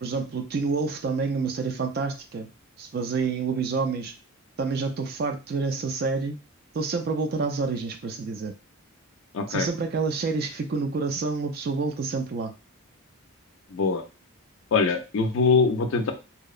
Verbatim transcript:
Por exemplo, o Teen Wolf também é uma série fantástica. Se baseia em lobisomens. Também já estou farto de ver essa série. Estou sempre a voltar às origens, por assim dizer. Okay. São sempre aquelas séries que ficam no coração, uma pessoa volta sempre lá. Boa. Olha, eu vou, vou tentar